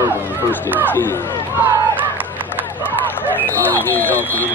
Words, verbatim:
First and ten. All hands off to